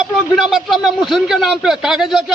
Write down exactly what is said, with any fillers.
आप लोग बिना मतलब में मुस्लिम के नाम पे कागज